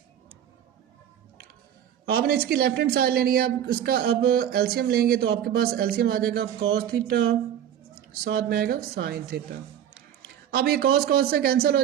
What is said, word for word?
आपने इसकी left hand side लेनी है। अब इसका अब एलसीएम लेंगे तो आपके पास एलसीएम आ जाएगा कॉस थीटा, साथ में आएगा साइन थीटा। अब ये कॉस कॉस से कैंसिल हो